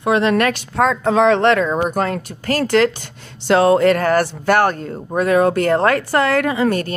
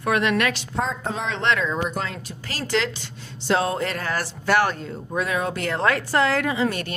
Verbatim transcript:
For the next part of our letter, we're going to paint it so it has value, where there will be a light side, a medium,